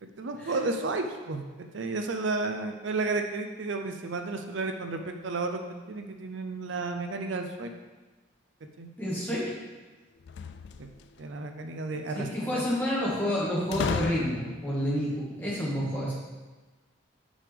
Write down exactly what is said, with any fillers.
Efectivamente, de eso hay, po, ¿cachai? Esa es la, es la característica principal de los celulares con respecto a las otras cuestiones que tienen la mecánica del swipe, ¿cachai? ¿En Switch? Sí, tiene la mecánica de Sí, ¿qué arrastrar. juegos son buenos? Los juegos, los juegos de ritmo o el de ritmo. Eso es un buen juego.